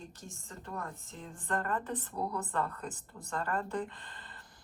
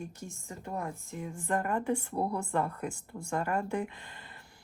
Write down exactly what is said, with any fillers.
якісь ситуації заради свого захисту, заради